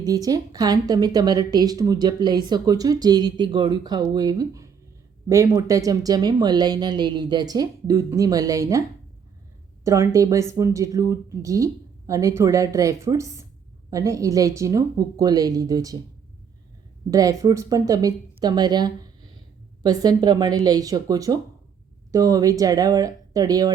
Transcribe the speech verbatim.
દીધી છે. ખાંડ તમે તમારા ટેસ્ટ મુજબ લઈ શકો છો, જે રીતે ગળ્યું ખાવું એવી. બે મોટા ચમચા મેં મલાઈના લઈ લીધા છે, દૂધની મલાઈના. ત્રણ ટેબલ સ્પૂન જેટલું ઘી અને થોડા ડ્રાયફ્રૂટ્સ અને ઇલાયચીનો ભૂક્કો લઈ લીધો છે. ડ્રાયફ્રૂટ્સ પણ તમે તમારા પસંદ પ્રમાણે લઈ શકો છો. તો હવે જાડા તળિયાવાળા